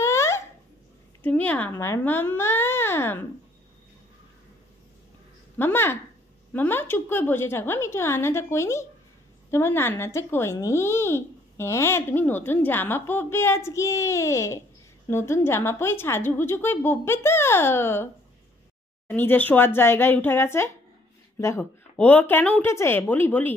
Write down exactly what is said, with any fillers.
তুমি আমার মাম্মা। মাম্মা মাম্মা চুপ করে বসে থাকো, আমি তো রান্নাটা কইনি, তোমার রান্নাটা কইনি। হ্যাঁ তুমি নতুন জামা পরবে আজকে, নতুন জামা পরে সাজুগুজু করে বসবে তো। নিজের শোয়ার জায়গায় উঠে গেছে, দেখো ও কেন উঠেছে বলি বলি